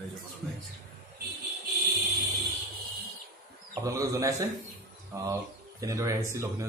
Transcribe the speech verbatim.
আপোনালোকক জনাইছে কেনেদৰে আহিছিল অভিনয়